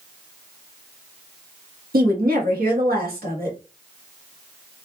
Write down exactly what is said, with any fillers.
He would never hear the last of it.